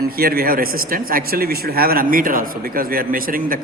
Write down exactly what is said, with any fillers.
And here we have resistance. Actually, we should have an ammeter also because we are measuring the